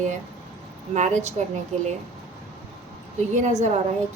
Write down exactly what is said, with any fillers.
Marriage करने के लिए। तो ये नज़र आ रहा है